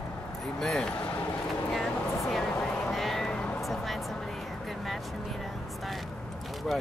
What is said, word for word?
Amen. Yeah, I hope to see everybody there and to find somebody, a good match for me to start. All right.